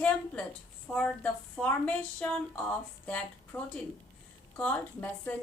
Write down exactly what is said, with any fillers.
template for the formation of that protein called messenger